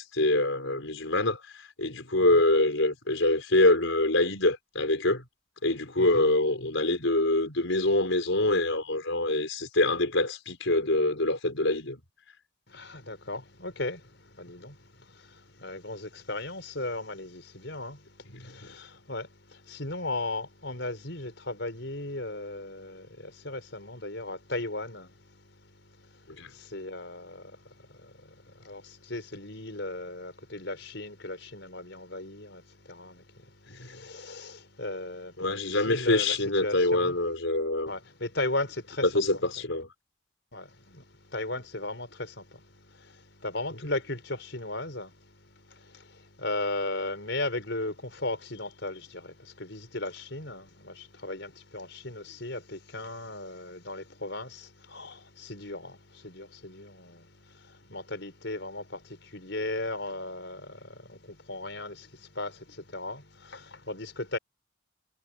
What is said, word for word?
c'était euh, musulmane. Et du coup, euh, j'avais j'avais fait euh, le l'Aïd avec eux. Et du coup, Mhm. euh, on on allait de, de maison en maison et en mangeant. Et c'était un des plats typiques de, de leur fête de l'Aïd. Ah, d'accord. Ok. Bah, dis donc. Euh, grandes expériences euh, en Malaisie, c'est bien, hein. Ouais. Sinon, en, en Asie, j'ai travaillé euh, et assez récemment d'ailleurs à Taïwan. Ok. C'est euh, alors c'est c'est l'île euh, à côté de la Chine que la Chine aimerait bien envahir, et cetera. Mais, qui euh, mais Ouais, j'ai jamais difficile fait euh, la Chine, situation. Taïwan. Je Ouais. Mais Taïwan, c'est j'ai très pas fait sympa cette en fait. partie-là. Ouais. Taïwan, c'est vraiment très sympa. T'as vraiment toute la culture chinoise, euh, mais avec le confort occidental, je dirais. Parce que visiter la Chine, moi j'ai travaillé un petit peu en Chine aussi, à Pékin, euh, dans les provinces. C'est dur, hein. C'est dur, c'est dur. Euh, Mentalité vraiment particulière, euh, on comprend rien de ce qui se passe, et cetera. Tandis que